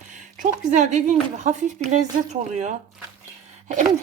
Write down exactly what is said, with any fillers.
Çok güzel, dediğim gibi hafif bir lezzet oluyor. Hem